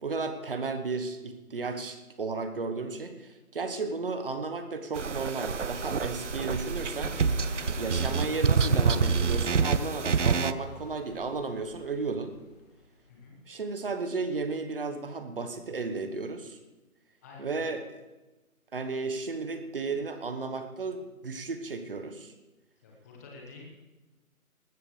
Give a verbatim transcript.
Bu kadar temel bir ihtiyaç olarak gördüğüm şey. Gerçi bunu anlamak da çok normal. Daha eskiyi düşünürsen yaşamayı nasıl devam ediyorsun? Avlanmak kolay değil. Avlanamıyorsun, ölüyordun. Şimdi sadece yemeği biraz daha basit elde ediyoruz. Ve hani şimdilik değerini anlamakta güçlük çekiyoruz. Ya burada dediğim